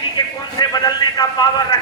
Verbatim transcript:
कि कौन से बदलने का पावर